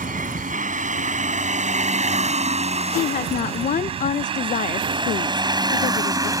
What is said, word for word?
He has not one honest desire to please, because it is